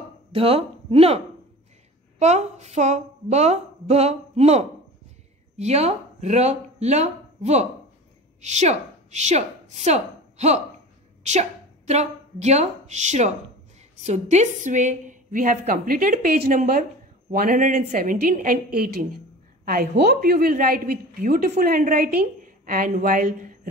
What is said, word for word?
ध न, प फ ब भ म, य र ल व, श श स ह, क्ष त्र य श्र. So this way we have completed page number one hundred seventeen and eighteen. I hope you will write with beautiful handwriting, and while